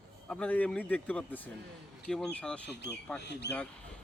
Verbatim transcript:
আপনারা এমনি দেখতে পাচ্ছেন কেমন সারা শব্দ, পাখির ডাক,